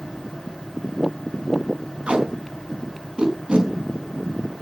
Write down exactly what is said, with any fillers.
(no speech)